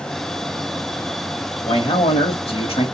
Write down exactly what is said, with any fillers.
Why, how on earth do you drink